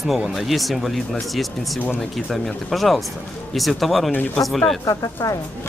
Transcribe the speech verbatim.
Основано. Есть инвалидность, есть пенсионные какие-то моменты. Пожалуйста, если товар у него не позволяет. А ставка какая?